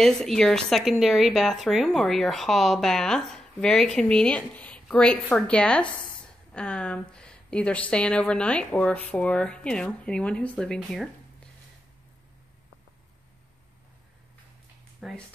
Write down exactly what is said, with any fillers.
is your secondary bathroom or your hall bath. Very convenient, great for guests, um, either staying overnight or for, you know, anyone who's living here. Nice